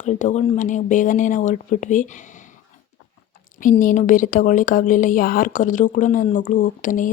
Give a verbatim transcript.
ಮಕ್ಕಳು ತೊಗೊಂಡು ಮನೆಗೆ ಬೇಗನೆ ನಾವು ಹೊರಟ್ಬಿಟ್ವಿ. ಇನ್ನೇನು ಬೇರೆ ತಗೊಳ್ಳಿಕ್ಕಾಗಲಿಲ್ಲ. ಯಾರು ಕರೆದ್ರೂ ಕೂಡ ನನ್ನ ಮಗಳು ಹೋಗ್ತಾನೆ